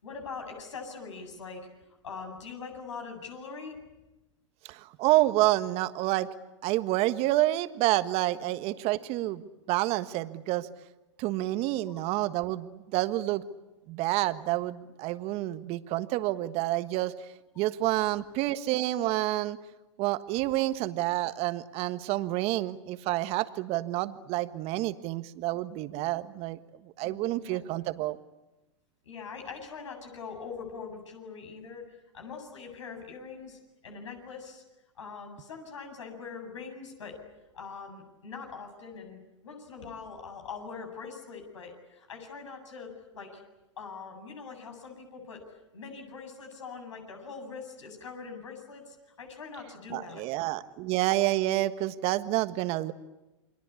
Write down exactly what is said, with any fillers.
What about accessories? Like, um, do you like a lot of jewelry? Oh well, not like I wear jewelry, but like I, I try to balance it because too many, no, that would that would look bad. That would I wouldn't be comfortable with that. I just just one piercing, one well earrings and that and and some ring if I have to, but not like many things. That would be bad. Like I wouldn't feel comfortable. Yeah, I, I try not to go overboard with jewelry either. Uh, mostly a pair of earrings and a necklace. Um, sometimes I wear rings, but um, not often. And once in a while, I'll, I'll wear a bracelet. But I try not to like, um, you know, like how some people put many bracelets on, like their whole wrist is covered in bracelets. I try not to do Uh, that. yeah, yeah, yeah, yeah. Because that's not gonna look.